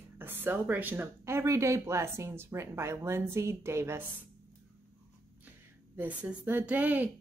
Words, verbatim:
A Celebration of Everyday Blessings, written by Lindsay Davis. This is the day